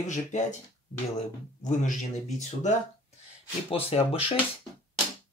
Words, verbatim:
эф же пять. Белые вынуждены бить сюда. И после а бэ шесть